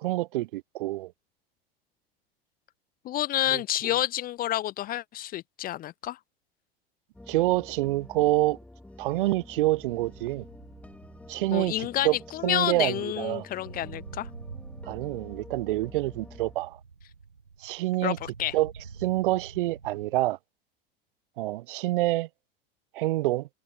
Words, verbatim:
그런 것들도 있고. 그거는 그리고 지어진 거라고도 할 수 있지 않을까? 지어진 거 당연히 지어진 거지. 뭐 신이 직접 인간이 쓴 게 꾸며낸 아니라. 그런 게 아닐까? 아니, 일단 내 의견을 좀 들어봐. 신이 들어볼게. 직접 쓴 것이 아니라 어, 신의 행동,